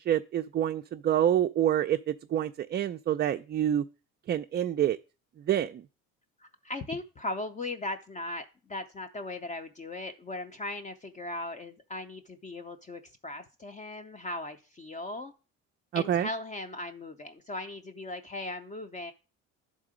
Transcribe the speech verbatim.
ship is going to go or if it's going to end so that you can end it then. I think probably that's not that's not the way that I would do it. What I'm trying to figure out is I need to be able to express to him how I feel and Okay. tell him I'm moving. So I need to be like, "Hey, I'm moving."